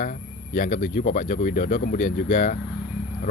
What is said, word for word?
Yang ketujuh, Bapak Joko Widodo, kemudian juga